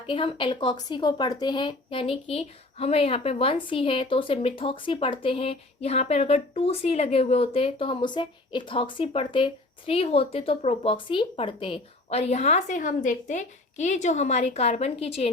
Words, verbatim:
कि हम एल्कोक्सी को पढ़ते हैं, यानी कि हमें यहाँ पे वन सी है तो उसे मिथॉक्सी पढ़ते हैं। यहाँ पर अगर टू सी लगे हुए होते तो हम उसे इथॉक्सी पढ़ते, थ्री होते तो प्रोपॉक्सी पढ़ते। और यहाँ से हम देखते कि जो हमारी कार्बन की चेन